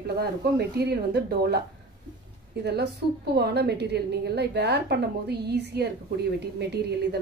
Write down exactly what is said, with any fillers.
தான் இருக்கும். மெட்டீரியல் வந்து டோலா. இதெல்லாம் சூப்பரான மெட்டீரியல். நீங்கள்லாம் வேர் பண்ணும்போது ஈஸியாக இருக்கக்கூடிய மெட்டீரியல். இதெல்லாம்